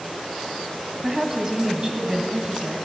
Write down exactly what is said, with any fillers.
Perhaps using a deep breath exercise